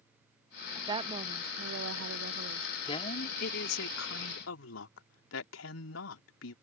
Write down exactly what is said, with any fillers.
At that moment, Marilla had a revelation. Then it is a kind of luck that cannot be